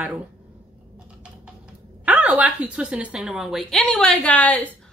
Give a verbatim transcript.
I don't know why I keep twisting this thing the wrong way. Anyway, guys,